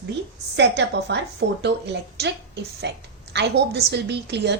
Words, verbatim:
the setup of our photoelectric effect. I hope this will be clear